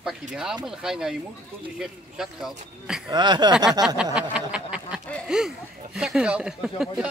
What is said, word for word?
Pak je die hamer, dan ga je naar je moeder toe en dan zeg je zakgeld. Zakgeld. Ja.